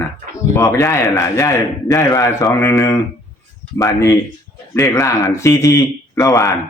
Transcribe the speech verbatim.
บอกย่ายล่ะย่ายย่ายว่าสองหนึ่งหนึ่งบาทนี้เลขล่างอันซีทีระหว่าง